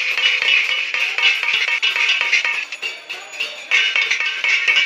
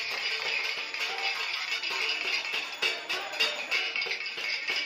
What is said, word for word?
(no speech)